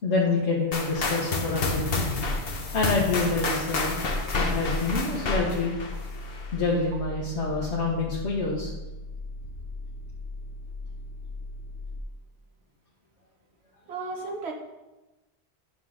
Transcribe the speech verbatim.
Then we can discuss for example. And I agree that is uh, I have been slightly juggling my uh, surroundings for years. Uh, sometimes